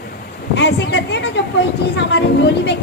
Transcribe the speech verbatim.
ऐसे करते हैं ना, जब कोई चीज हमारी झोली में